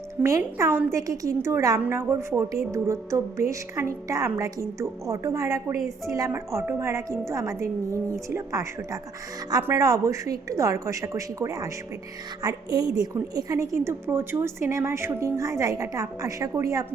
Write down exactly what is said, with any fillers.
Main town থেকে কিন্তু রামনগর ফোর্টের দূরত্ব বেশ খানিকটা। আমরা কিন্তু অটো ভাড়া করে এসেছিলাম, আর অটো ভাড়া কিন্তু আমাদের নিয়ে নিয়েছিল পাঁচশো টাকা। আপনারা অবশ্যই একটু দর কষাকষি করে আসবেন। আর এই দেখুন, এখানে কিন্তু প্রচুর সিনেমার শুটিং হয়। জায়গাটা আশা করি